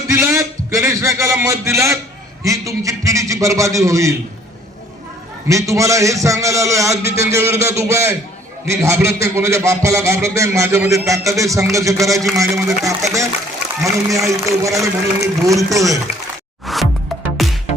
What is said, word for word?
दिलात, गणेश नाईकाला मत दिलात, ही तुमची पिढीची बर्बादी होईल. मी तुम्हाला हे सांगायला आलोय. आज मी त्यांच्या विरोधात उभा आहे. मी घाबरत नाही, कोणाच्या बापाला घाबरत नाही. माझ्यामध्ये ताकद आहे, संघर्ष करायची माझ्यामध्ये ताकद आहे, म्हणून मी इथं उभा राहिले, म्हणून मी बोलतोय.